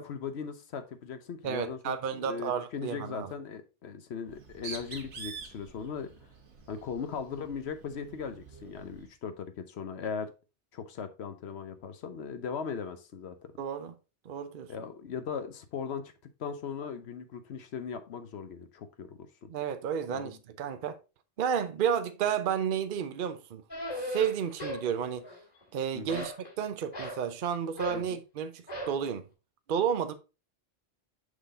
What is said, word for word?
full body'yi nasıl sert yapacaksın ki? Evet, karbonhidrat ağırlıklı yemen zaten e, e, senin enerjin bitecek bir süre sonra. Yani kolunu kaldıramayacak vaziyete geleceksin yani üç dört hareket sonra. Eğer çok sert bir antrenman yaparsan e, devam edemezsin zaten. Doğru. Doğru diyorsun. Ya, ya da spordan çıktıktan sonra günlük rutin işlerini yapmak zor gelir. Çok yorulursun. Evet, o yüzden işte kanka. Yani birazcık daha ben neydeyim biliyor musun? Sevdiğim için gidiyorum. Hani e, gelişmekten çok mesela. Şu an bu sefer niye gitmiyorum? Çünkü doluyum. Dolu olmadım.